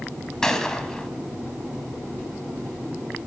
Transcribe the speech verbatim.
(no speech)